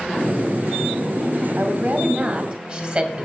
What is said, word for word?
I would rather not, she said